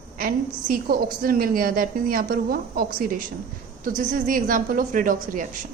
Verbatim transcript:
And सी को oxygen मिल गया, that means यहाँ पर हुआ ऑक्सीडेशन. तो this is the example of redox reaction.